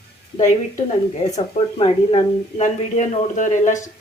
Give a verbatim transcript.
ದಯವಿಟ್ಟು ನನಗೆ ಸಪೋರ್ಟ್ ಮಾಡಿ. ನನ್ನ ನನ್ನ ವಿಡಿಯೋ ನೋಡಿದವರೆಲ್ಲ